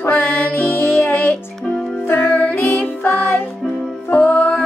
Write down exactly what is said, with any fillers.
twenty-eight, thirty-five, forty.